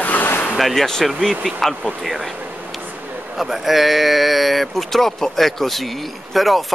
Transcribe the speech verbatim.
dagli asserviti al potere. Vabbè, eh, purtroppo è così, però